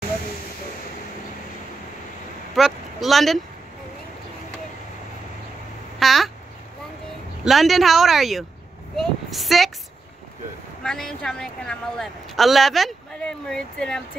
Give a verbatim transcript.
Brooke, London? Huh? London. London, how old are you? Six. Six? Good. My name's Dominic and I'm eleven. eleven? My name is Maritza and I'm ten.